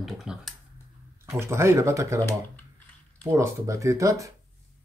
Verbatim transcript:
Most a helyre betekerem a forrasztó betétet.